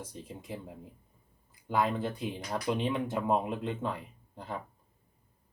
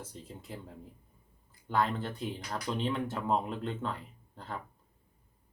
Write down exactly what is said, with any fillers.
สีเข้มๆแบบนี้ลายมันจะถี่นะครับตัวนี้มันจะมองลึกๆหน่อยนะครับ